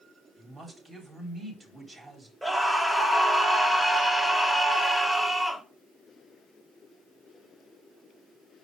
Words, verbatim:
You must give her meat which has...